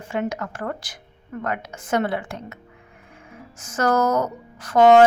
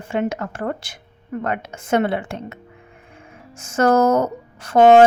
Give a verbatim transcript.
different approach but similar thing. So for